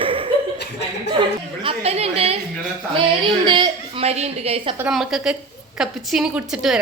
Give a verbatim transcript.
അപ്പനുണ്ട്, മേരിയുണ്ട്, മരിയുണ്ട് guys. അപ്പൊ നമുക്കൊക്കെ കപ്പിച്ചീനി കുടിച്ചിട്ട് വരാം.